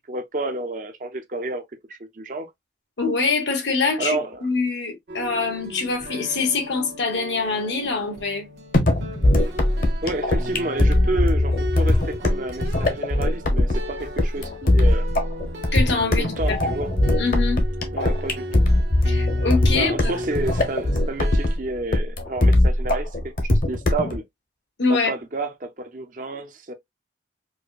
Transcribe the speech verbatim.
pourrais pas alors euh, changer de carrière ou quelque chose du genre. Ouais, parce que là, Alors, tu, euh, tu vas fi- c'est, c'est quand c'est ta dernière année, là, en vrai. oui, effectivement, et je peux, genre, je peux rester comme un médecin généraliste, mais c'est pas quelque chose qui est euh, Que tu as envie de temps, faire. tu vois. Mhm. Non, pas du tout. Ok, Enfin, en bah, soi, c'est c'est un, c'est un métier qui est, genre médecin généraliste, c'est quelque chose qui est stable. T'as pas ouais. de garde, t'as pas d'urgence,